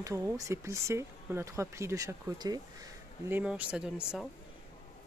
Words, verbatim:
trente euros, c'est plissé, on a trois plis de chaque côté. Les manches, ça donne ça.